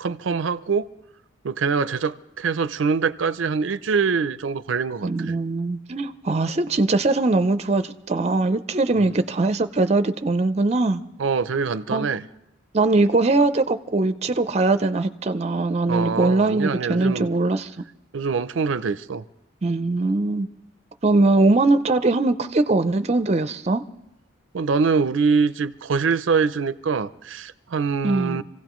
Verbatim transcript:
컨펌하고 걔네가 제작해서 주는 데까지 한 일주일 정도 걸린 것 같아. 음, 아, 세- 진짜 세상 너무 좋아졌다. 일주일이면 음. 이렇게 다 해서 배달이 오는구나. 어, 되게 난, 간단해. 나는 이거 해야 돼갖고 일지로 가야 되나 했잖아. 나는 이거 아, 아니야, 온라인으로 아니야. 되는 줄 요즘, 몰랐어. 요즘 엄청 잘 돼 있어. 음, 그러면 오만 원짜리 하면 크기가 어느 정도였어? 어, 나는 우리 집 거실 사이즈니까 한 음,